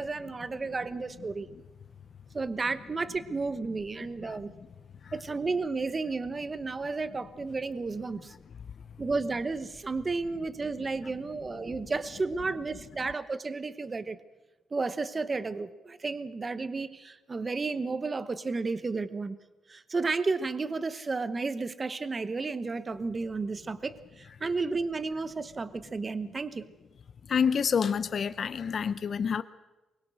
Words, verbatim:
and not regarding the story. So that much it moved me, and um, it's something amazing, you know. Even now, as I talk to him, getting goosebumps because that is something which is like, you know, uh, you just should not miss that opportunity if you get it to assist a theater group. I think that will be a very noble opportunity if you get one. So thank you, thank you for this uh, nice discussion. I really enjoyed talking to you on this topic, and we'll bring many more such topics again. Thank you. Thank you so much for your time. Thank you and have